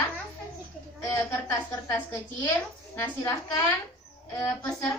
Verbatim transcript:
eh, kertas-kertas kecil. Nah, silahkan eh, peserta